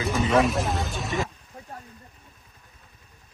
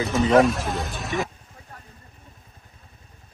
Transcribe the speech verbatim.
একদম রং ছিল, ঠিক আছে।